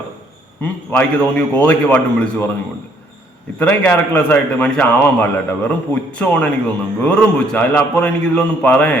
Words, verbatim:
വായിക്ക് തോന്നിയ കോതയ്ക്ക് പാട്ടും വിളിച്ചു പറഞ്ഞുകൊണ്ട് ഇത്രയും ക്യാരക്ടർലെസ് ആയിട്ട് മനുഷ്യൻ ആവാൻ പാടില്ല കേട്ടോ. വെറും പുച്ഛമാണ് എനിക്ക് തോന്നുന്നത്, വെറും പുച്ഛം. അതിലപ്പുറം എനിക്ക് ഇതിലൊന്നും പറയാൻ